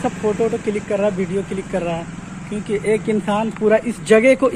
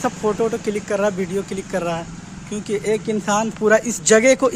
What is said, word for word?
सब फोटो वोटो क्लिक कर रहा है, वीडियो क्लिक कर रहा है, क्योंकि एक इंसान पूरा इस जगह को